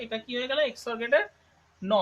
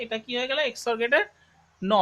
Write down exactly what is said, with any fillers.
এটা কি হয়ে গেল এক্স অর গ্রেটার নট।